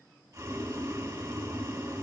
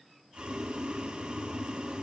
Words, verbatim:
(no speech)